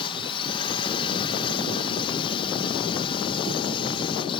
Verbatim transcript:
(no speech)